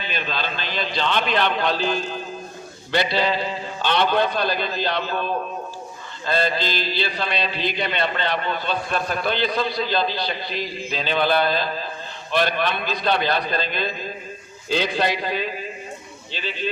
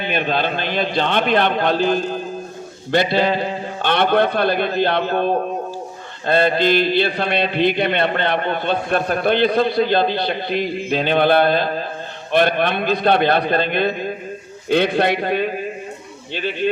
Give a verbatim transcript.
निर्धारण नहीं है। जहाँ भी आप खाली बैठे आपको ऐसा लगे कि आपको कि ये समय ठीक है, मैं अपने आप को स्वस्थ कर सकता हूँ, ये सबसे ज्यादा शक्ति देने वाला है। और हम इसका अभ्यास करेंगे एक साइड से, ये देखिए